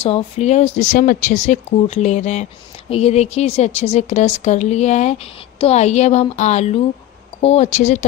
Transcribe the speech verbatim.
सौंफ लिया है, जिसे हम अच्छे से कूट ले रहे हैं। ये देखिए इसे अच्छे से क्रश कर लिया है। तो आइए अब हम आलू को अच्छे से